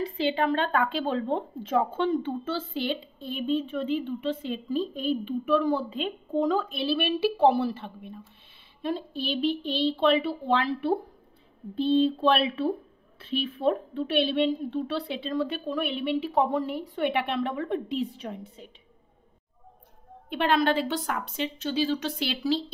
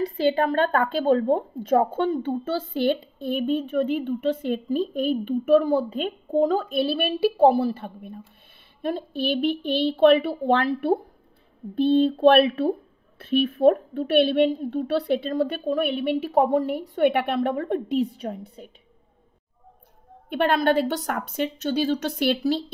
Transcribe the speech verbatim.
Set আমরা কাকে বলবো, যখন দুটো সেট এ বি যদি দুটো সেট নিই এই দুটোর মধ্যে কোনো এলিমেন্টই কমন থাকবে না। যেমন A B A equal to one two, B equal to three four, দুটো এলিমেন্ট দুটো সেটের মধ্যে কোনো এলিমেন্টই কমন নেই, সো এটাকে আমরা বলবো ডিসজয়েন্ট সেট। এবার আমরা দেখবো সাবসেট। যদি দুটো সেট নিই